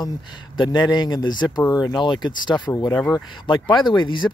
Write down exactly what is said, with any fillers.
the netting and the zipper and all that good stuff or whatever. Like, by the way, these zip